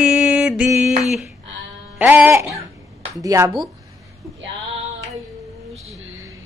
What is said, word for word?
Di uh, eh Diabu.